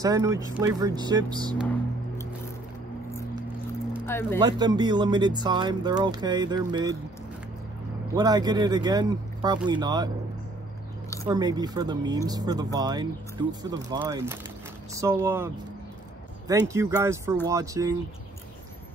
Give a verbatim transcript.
Sandwich flavored chips. Let them be limited time. They're okay. They're mid. Would I get it again? Probably not. Or maybe for the memes, for the Vine. Do it for the Vine. So, uh, thank you guys for watching.